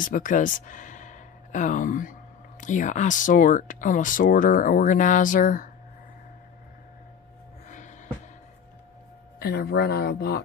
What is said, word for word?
because, um, yeah, I sort. I'm a sorter, organizer. And I've run out of box